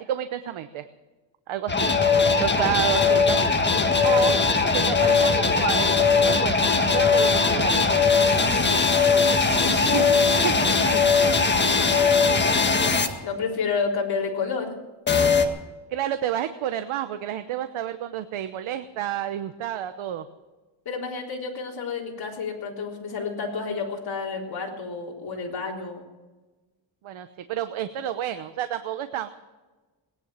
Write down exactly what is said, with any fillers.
como intensamente. Algo así. No prefiero cambiar de color. Claro, te vas a exponer más porque la gente va a saber cuando esté molesta, disgustada, todo. Pero imagínate yo que no salgo de mi casa y de pronto me sale un tatuaje yo acostada en el cuarto o, o en el baño. Bueno, sí, pero esto es lo bueno. O sea, tampoco está...